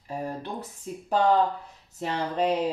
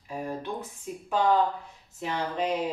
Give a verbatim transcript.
Euh, donc c'est pas, c'est un vrai